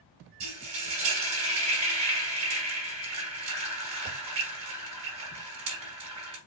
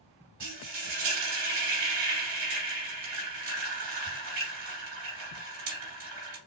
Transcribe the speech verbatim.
(no speech)